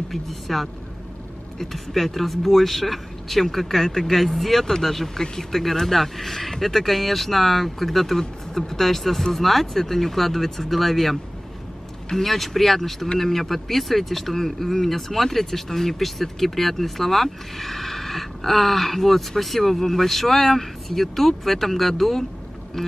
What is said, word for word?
пятьдесят. Это в пять раз больше, чем какая-то газета даже в каких-то городах. Это, конечно, когда ты вот пытаешься осознать, это не укладывается в голове. Мне очень приятно, что вы на меня подписываетесь, что вы меня смотрите, что вы мне пишете такие приятные слова. Вот, спасибо вам большое. YouTube в этом году